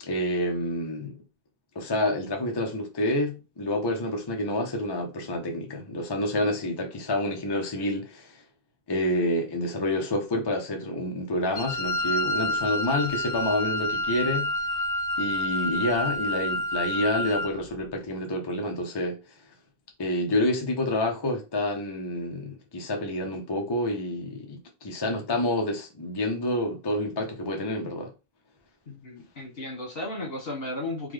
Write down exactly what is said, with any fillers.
Eh, o sea, el trabajo que están haciendo ustedes lo va a poder hacer una persona que no va a ser una persona técnica. O sea, no se va a necesitar quizá un ingeniero civil eh, en desarrollo de software para hacer un, un programa, sino que una persona normal que sepa más o menos lo que quiere y, y ya, y la, la I A le va a poder resolver prácticamente todo el problema. Entonces, eh, yo creo que ese tipo de trabajo están quizá peligrando un poco y, y quizá no estamos des- viendo todos los impactos que puede tener en verdad. Ujú, entiendo. ¿Sabes una cosa? Me alarma un poquito